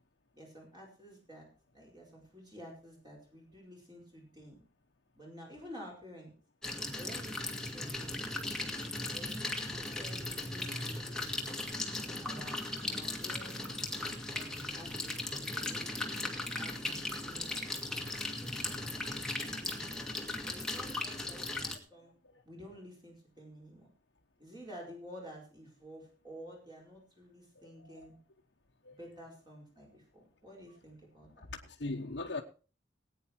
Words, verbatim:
There's some artists that, like, there's some fruity artists that we do listen to them. But now, even our parents, they don't listen to them. They listen to them, our, our parents, um, artists, we don't listen to them anymore. Is it that the world has evolved or they are not really singing better songs like before? What do you think about that? See, not that